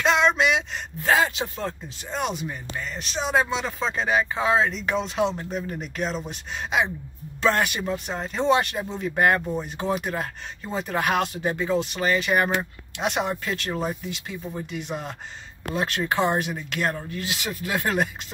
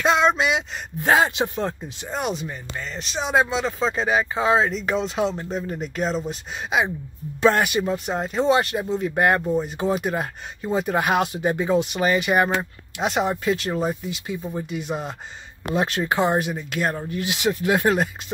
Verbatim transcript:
car, man, that's a fucking salesman, man. Sell that motherfucker that car and he goes home and living in the ghetto. Was, I bash him upside. Who watched that movie Bad Boys? Going to the, he went to the house with that big old sledgehammer. That's how I picture like these people with these uh luxury cars in the ghetto. You just living next to